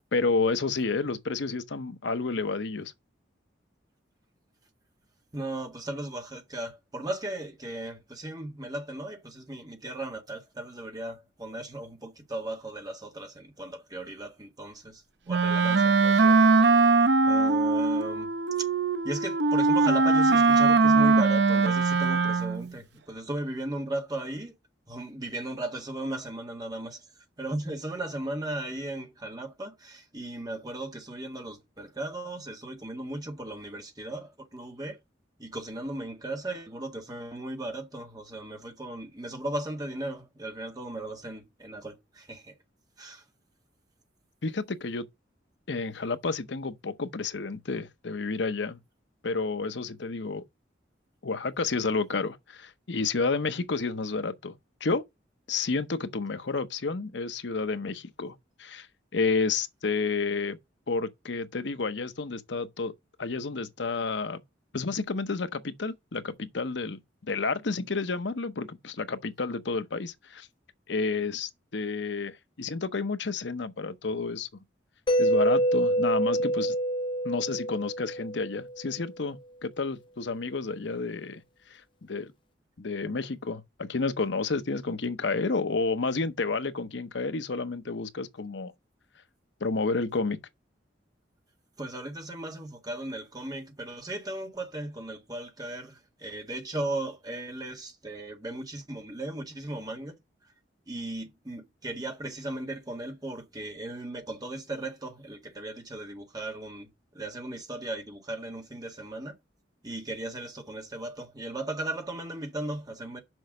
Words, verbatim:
Pero eso sí, ¿eh? Los precios sí están algo elevadillos. No, pues tal vez Oaxaca. Por más que, que pues sí, me late, ¿no? Y pues es mi, mi tierra natal. Tal vez debería ponerlo un poquito abajo de las otras en cuanto a prioridad, entonces. O a relevancia, más bien. Um, y es que, por ejemplo, Jalapa yo sí he escuchado que es muy barato, ¿no? Eso sí tengo precedente. Pues estuve viviendo un rato ahí. um, Viviendo un rato, estuve una semana nada más. Pero estuve una semana ahí en Jalapa y me acuerdo que estuve yendo a los mercados, estuve comiendo mucho por la universidad, por la U V, y cocinándome en casa y seguro que fue muy barato. O sea, me fue con... me sobró bastante dinero y al final todo me lo gasté en, en alcohol. Fíjate que yo en Jalapa sí tengo poco precedente de vivir allá, pero eso sí te digo, Oaxaca sí es algo caro y Ciudad de México sí es más barato. Yo siento que tu mejor opción es Ciudad de México. Este, porque te digo, allá es donde está todo, allá es donde está, pues básicamente es la capital, la capital del, del arte, si quieres llamarlo, porque pues la capital de todo el país. Este, y siento que hay mucha escena para todo eso. Es barato, nada más que pues no sé si conozcas gente allá. Sí es cierto, ¿qué tal tus amigos de allá de, de, de México? ¿A quiénes conoces? ¿Tienes con quién caer? O, o más bien te vale con quién caer y solamente buscas como promover el cómic. Pues ahorita estoy más enfocado en el cómic, pero sí tengo un cuate con el cual caer. Eh, de hecho, él este, ve muchísimo, lee muchísimo manga. Y mm, quería precisamente ir con él porque él me contó de este reto, el que te había dicho de dibujar un, de hacer una historia y dibujarla en un fin de semana. Y quería hacer esto con este vato. Y el vato a cada rato me anda invitando a hacerme